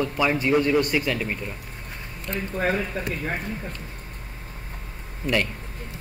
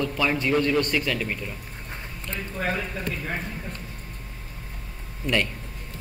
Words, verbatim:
Point zero zero six centimetre है। Sir इनको average करके ज्वाइंट नहीं कर सकते? नहीं।